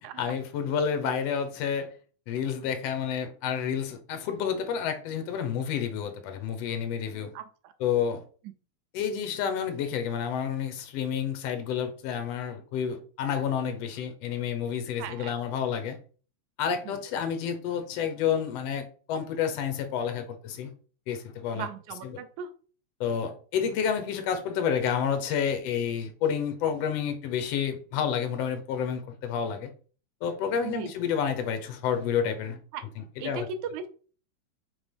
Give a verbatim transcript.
আমি ফুটবলের বাইরে হচ্ছে রিলস দেখা মানে আর রিলস আ ফুটবল হতে পারে আরেকটা জিনিস হতে পারে মুভি রিভিউ হতে পারে। Movie anime review. আচ্ছা। তো হুম। এই জিনিসটা আমি অনেক দেখি আরকি। মানে আমার অনেক স্ট্রিমিং সাইট গুলোতে আমার খুবই আনাগোনা অনেক বেশি। অ্যানিমে, মুভি সিরিজ হ্যাঁ, এগুলো হ্যাঁ। আমার ভালো লাগে। আরেকটা হুম। হচ্ছে আমি যেহেতু হচ্ছে একজন মানে কম্পিউটার সায়েন্স এ পড়ালেখা করতেছি। সিএসই তে পড়ালেখা বাহ! করতেছি। চমৎকার তো। তো এদিক থেকে আমি কিছু কাজ করতে পারি আরকি। আমার হচ্ছে এই কোডিং, প্রোগ্রামিং একটু বেশি ভালো লাগে। মোটামুটি প্রোগ্রামিং করতে ভালো লাগে। তো প্রোগ্রামিং নিয়ে জি, আমি কিছু জি। ভিডিও বানাইতে পারি। ছ শর্ট ভিডিও টাইপের হ্যাঁ, সামথিং এটা এটা কিন্তু বেশ